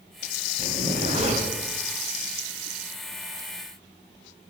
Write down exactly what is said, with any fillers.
(no speech)